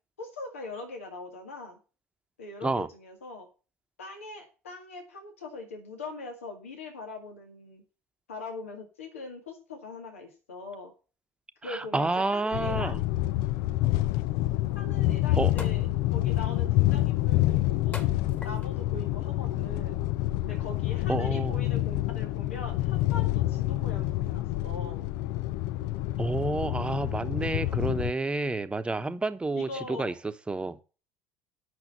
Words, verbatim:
포스터가 여러 개가 나오잖아. 네, 여러 개 어, 중에서 땅에 땅에 파묻혀서 이제 무덤에서 위를 바라보는 바라보면서 찍은 포스터가 하나가 있어. 그걸 보면 이제 아, 하늘이랑 하늘이랑 어, 이제 거기 나오는 등장인물도 있고 나무도 보이고 하거든. 근데 거기 하늘이 어, 보이는 공간을 보면 한반도 지도 모양이 해놨어. 어, 아, 맞네. 그러네. 맞아. 한반도 지도가 이거 있었어.